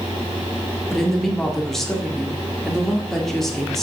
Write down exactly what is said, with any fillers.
But in the meanwhile, they were scoping you, and the log led you escape.